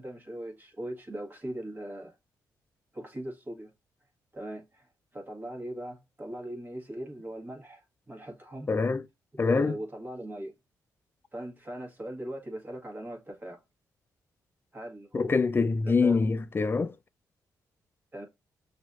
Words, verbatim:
ده مش او اتش، او اتش ده اكسيد ال اكسيد الصوديوم. تمام. فطلع لي ايه بقى؟ طلع لي ان اي سي ال اللي هو الملح، ملح الطعام، تمام تمام وطلع لي ميه. فانت فانا السؤال دلوقتي بسألك على نوع التفاعل. هل هو ممكن تفاعل تديني اختيارات؟